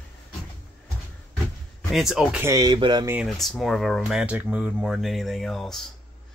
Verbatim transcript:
It's okay, but I mean, it's more of a romantic mood more than anything else.